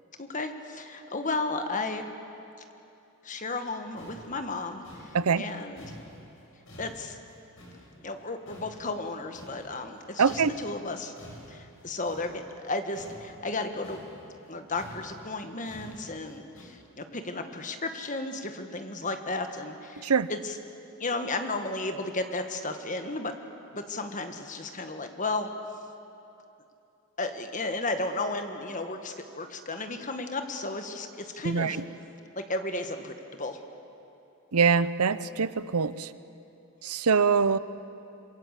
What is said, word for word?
Okay. Well, I share a home with my mom, Okay. and that's you know, we're we're both co-owners, but, um, it's just the Okay. two of us. So they're get I just I gotta go to, you know, doctor's appointments and, you know, picking up prescriptions, different things like that, and Sure. it's you know, I'm normally able to get that stuff in, but but sometimes it's just kinda like, well, uh, a and I don't know when, you know, work's g work's gonna be coming up, so it's just it's kind of Right. like every day's unpredictable. Yeah, that's difficult. So